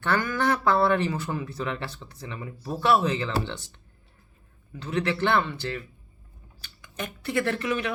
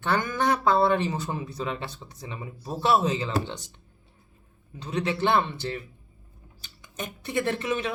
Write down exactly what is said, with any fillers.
কান্না পাওয়ার আর ইমোশন ভিতরে আর কাজ করতেছে না, মানে বোকা হয়ে গেলাম। জাস্ট দূরে দেখলাম যে এক থেকে দেড় কিলোমিটার